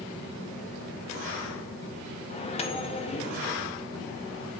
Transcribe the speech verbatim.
(no speech)